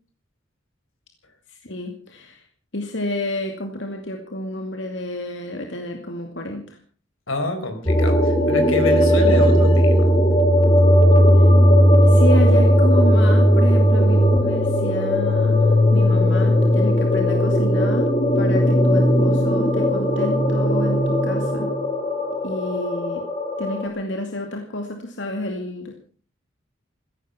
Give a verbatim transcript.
Sí. Y se comprometió con un hombre de debe tener como cuarenta. Ah, complicado. Pero es que Venezuela es otro tema. Sí, allá es como más, por ejemplo, a mí me decía mi mamá, tú tienes que aprender a cocinar para que tu esposo esté contento en tu casa y tienes que aprender a hacer otras cosas, tú sabes, el